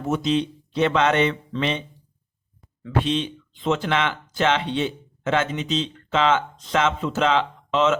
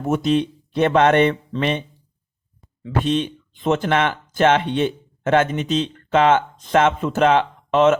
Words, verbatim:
अनुभूति के बारे में भी सोचना चाहिए। राजनीति का साफ सुथरा और